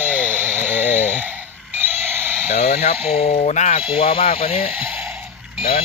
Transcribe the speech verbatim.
โอ้เดินครับโอ้น่ากลัวมากกว่านี้เดิน